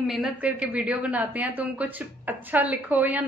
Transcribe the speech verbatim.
मेहनत करके वीडियो बनाते हैं, तुम कुछ अच्छा लिखो या